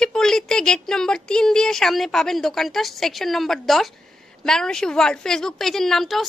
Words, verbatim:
পল্লীতে gate number তিন দিয়ে সামনে পাবেন দোকানটা, সেকশন নম্বর দশ, বেনারসি ওয়ার্ল্ড। ফেসবুক পেজের নামটাও